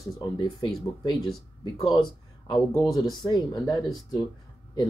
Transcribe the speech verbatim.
on their Facebook pages, because our goals are the same, and that is to